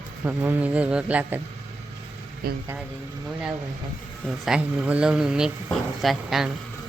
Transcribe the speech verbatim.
mummy તો રોટલા કરે કેમ કે આજે મોડા હોય સાહેબનું બોલાવણું મેં કીધું સાહેબ ટાણું